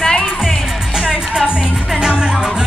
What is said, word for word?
Amazing, show-stopping, phenomenal.